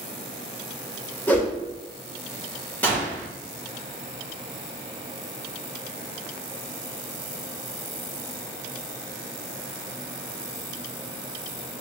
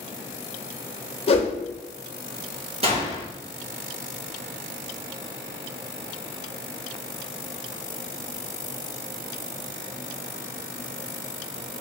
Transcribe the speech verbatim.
(no speech)